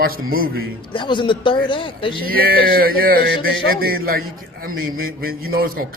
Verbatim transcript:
Watch the movie. That was in the third act. They yeah, they yeah, and then, and then like you, can, I mean, when, when you know it's gonna